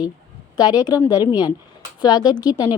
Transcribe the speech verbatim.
કાર્યક્રમ દરમિયાન સ્વાગત ગીત અને